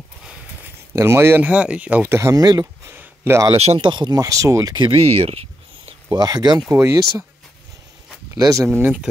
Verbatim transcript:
المية نهائي أو تهمله، لا، علشان تاخد محصول كبير وأحجام كويسة لازم إن أنت